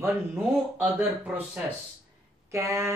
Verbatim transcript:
When no other process can